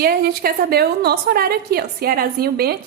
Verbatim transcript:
E a gente quer saber o nosso horário aqui, ó, Cearazinho bem aqui.